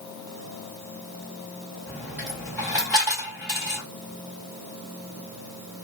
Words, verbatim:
(no speech)